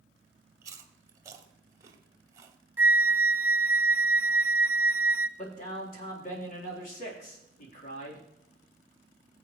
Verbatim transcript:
Put down Tom Benyon another six, he cried.